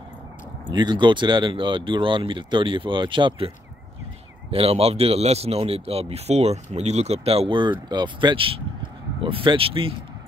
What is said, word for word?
You can go to that in uh, Deuteronomy, the thirtieth uh, chapter. And um, I've did a lesson on it uh, before. When you look up that word uh, fetch or fetch thee,